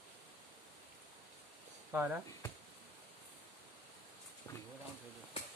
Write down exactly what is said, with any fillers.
Hala.